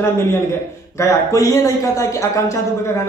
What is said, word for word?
Million गया। कोई ये नहीं कहता कि आकांक्षा दुबे का गाना